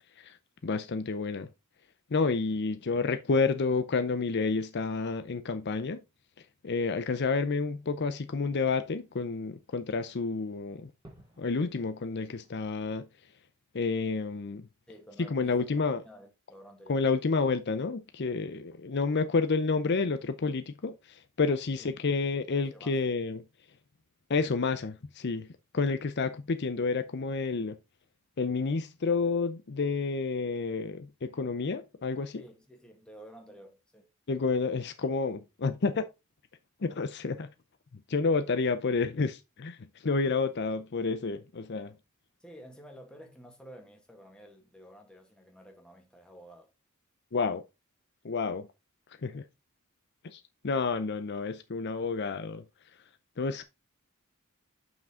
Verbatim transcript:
bastante buena. No, y yo recuerdo cuando Milei estaba en campaña, eh, alcancé a verme un poco así como un debate con, contra su, el último, con el que estaba, em, Sí, con sí, como en la las última, presidenciales, todo lo como en anterior. la última vuelta, ¿no? Que no me acuerdo el nombre del otro político, pero sí sé que el Sergio Massa. que, eso, Massa, sí, con el que estaba compitiendo era como el, el ministro de Economía, algo así. Sí, sí, sí, de gobierno anterior, sí. El gobierno es como, o sea, yo no votaría por él, no hubiera votado por ese, o sea, Sí, encima lo peor es que no solo era el ministro de Economía del, del gobierno anterior, sino que no era economista, es abogado. wow, wow. No, no, no, es que un abogado, no es,